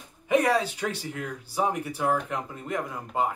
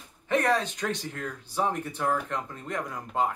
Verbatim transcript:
Hey guys, Tracy here, Zombie Guitar Company. We have an unboxing.